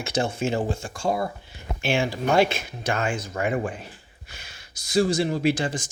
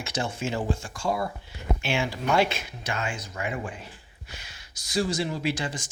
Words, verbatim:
Delfino with the car, and Mike dies right away. Susan would be devastated.